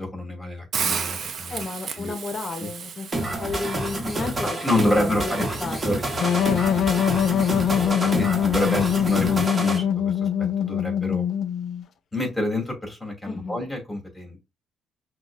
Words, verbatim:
Dopo non ne vale la Eh, ma una una morale, nel senso che fare degli insegnanti Non dovrebbero fare i professori. Dovrebbe esserci una rivoluzione sotto questo aspetto, dovrebbero mettere dentro persone che hanno Mh-mh. voglia e competen